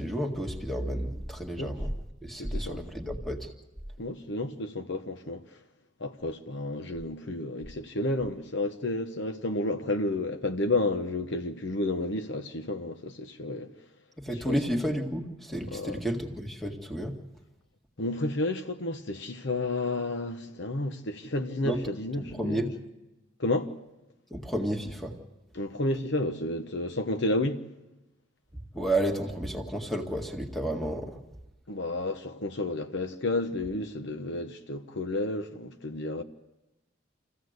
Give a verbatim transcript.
J'ai joué un peu au Spider-Man, très légèrement. Et c'était sur la play d'un pote. Moi, c'est- non, c'était sympa, franchement. Après, c'est pas un jeu non plus euh, exceptionnel, hein, mais ça restait, ça reste un bon jeu. Après, il n'y a pas de débat, hein, le jeu auquel j'ai pu jouer dans ma vie, ça reste FIFA, hein, ça c'est sûr. et- T'as fait tous sûr les et certain. FIFA du coup? C'était c'était lequel ton premier FIFA, tu te souviens? Mon préféré, je crois que moi, c'était FIFA. C'était un- c'était FIFA dix-neuf, Non, FIFA ton ton dix-neuf, je sais premier. plus. Comment? Ton premier FIFA. Mon premier FIFA, bah, ça va être, euh, sans compter la Wii. Ouais, allez, ton premier sur console, quoi. Celui que t'as vraiment. Bah, sur console, on va dire P S quatre, je l'ai eu, ça devait être, j'étais au collège, donc je te dirais.